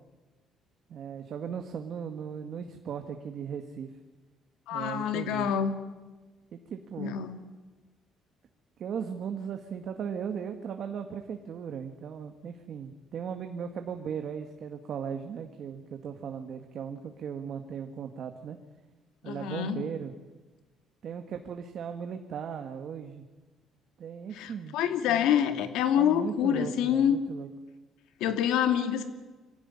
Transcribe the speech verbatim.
É, joga no, no, no, no esporte aqui de Recife. É, Ah, inclusive. legal. E tipo, Legal. que os mundos assim, totalmente. Eu, eu trabalho na prefeitura, então, enfim. Tem um amigo meu que é bombeiro, é isso que é do colégio, né? Que eu, que eu tô falando dele, que é o único que eu mantenho contato, né? Ele é Uhum. bombeiro. Tem um que é policial militar hoje. Tem, enfim. Pois é, é é uma É muito loucura, louco, velho, muito assim. louco. Eu tenho amigas